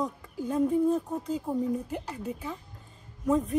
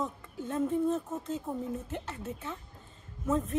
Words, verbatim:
Donc, l'envie de côté communauté A D K, moi